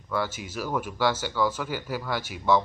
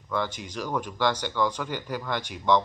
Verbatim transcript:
và chỉ giữa của chúng ta sẽ có xuất hiện thêm hai chỉ bóng